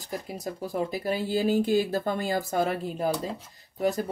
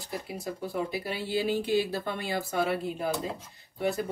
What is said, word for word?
करके इन सबको सौटे करें। ये नहीं कि एक दफ़ा में आप सारा घी डाल दें, तो ऐसे